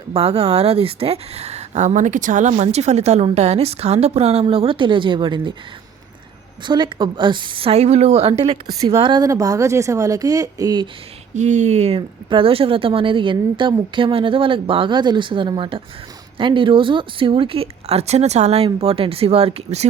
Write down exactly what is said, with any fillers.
బాగా ఆరాధిస్తే మనకి చాలా మంచి ఫలితాలు ఉంటాయని స్కాంద పురాణంలో కూడా తెలియజేయబడింది. సో లైక్ శైవులు అంటే లైక్ శివారాధన బాగా చేసే వాళ్ళకి ఈ ఈ ప్రదోష వ్రతం అనేది ఎంత ముఖ్యమైనదో వాళ్ళకి బాగా తెలుస్తుంది అనమాట. అండ్ ఈరోజు శివుడికి అర్చన చాలా ఇంపార్టెంట్. శివారికి